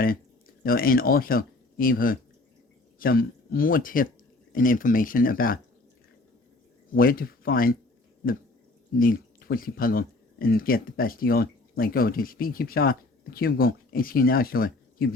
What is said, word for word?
and also gave her some more tips and information about where to find the the Twisty Puzzle and get the best deal, like go to Speedcube Shop, the Cubicle, H D Now Store,